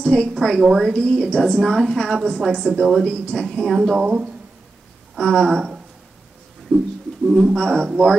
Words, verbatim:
take priority. It does not have the flexibility to handle uh, uh, large